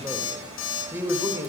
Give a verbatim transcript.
He was looking